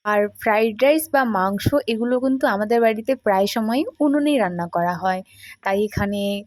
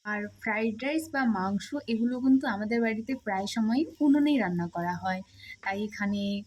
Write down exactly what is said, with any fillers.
আর fried rice বা মাংস এগুলো কিন্তু আমাদের বাড়িতে প্রায় সময়ই উনুনেই রান্না করা হয়। তাই এখানে